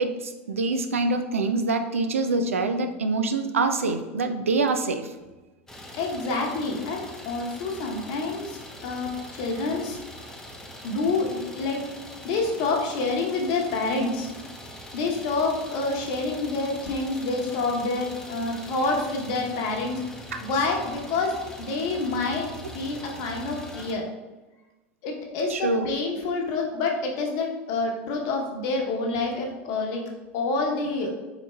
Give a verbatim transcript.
It's these kind of things that teaches the child that emotions are safe, that they are safe. Exactly, and also sometimes uh, children do, like, they stop sharing with their parents. They stop uh, sharing their things. They stop their uh, thoughts with their parents. Why? Because they might feel a kind of fear. It is the True. painful truth, but it is the uh, truth of their own life. If, uh, like all the